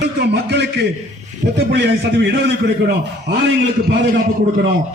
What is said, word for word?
மக்களுக்கு பத்து புள்ளி ஐந்து சதவீதம் இடஒதுக்கீடு கொடுக்கணும், ஆலயங்களுக்கு பாதுகாப்பு கொடுக்கணும்.